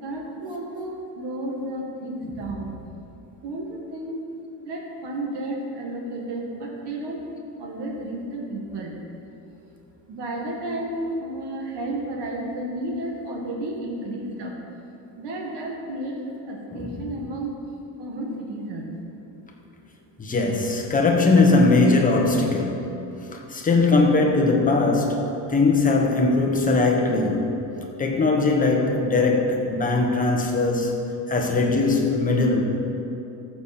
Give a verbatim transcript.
That also slows the things down. Don't you think? Like fund gets allocated, but they don't always reach the people. By the time uh, help arrives, the need has already increased up. That just creates frustration among common citizens. Yes, corruption is a major obstacle. Still, compared to the past, things have improved slightly. Technology like direct bank transfers has reduced middle